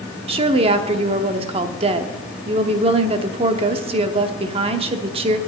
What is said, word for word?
Surely after you are what is called dead, you will be willing that the poor ghosts you have left behind should be cheered